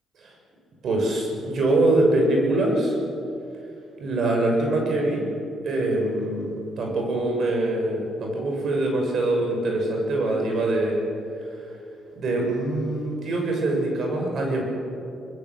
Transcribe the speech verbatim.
Pues yo de películas, la, la última que vi em, tampoco me, tampoco fue demasiado interesante. Va- iba de, de un tío que se dedicaba a llevar